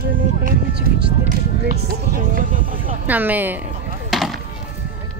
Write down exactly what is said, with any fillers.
हमें